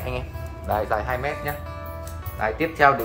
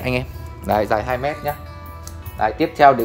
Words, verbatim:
anh em. Đấy, dài hai mét nhé. Đấy, tiếp theo